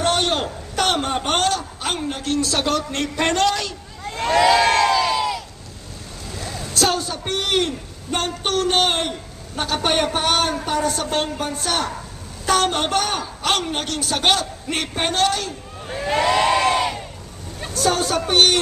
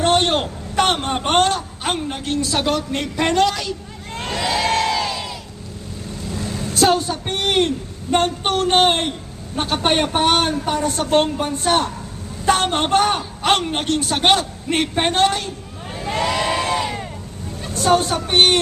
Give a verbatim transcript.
Arroyo, tama ba ang naging sagot ni Penoy? Sa usapin ng tunay na kapayapaan para sa buong bansa, tama ba ang naging sagot ni Penoy? Sa usapin